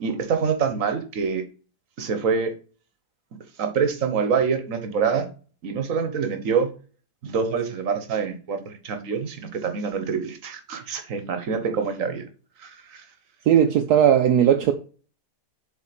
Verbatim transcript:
Y está jugando tan mal que se fue a préstamo al Bayern una temporada y no solamente le metió dos goles al Barça en cuartos de Champions, sino que también ganó el triplete. O sea, imagínate cómo es la vida. Sí, de hecho estaba en el ocho